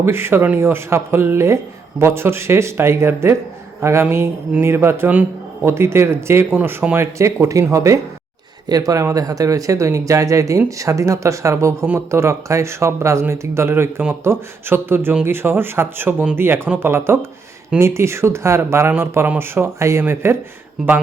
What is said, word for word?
অবিস্মরণীয় সাফল্যে বছর শেষ টাইগারদের। আগামী নির্বাচন অতীতের যে কোনো সময়ের চেয়ে কঠিন হবে। এরপর আমাদের হাতে রয়েছে দৈনিক যায় যায় দিন। স্বাধীনতা সার্বভৌমত্ব রক্ষায় সব রাজনৈতিক দলের ঐক্যমত্য, সত্তর জঙ্গি সহ সাতশো বন্দী এখনও পলাতক, নীতি সুদ হার বাড়ানোর পরামর্শ আইএমএফের।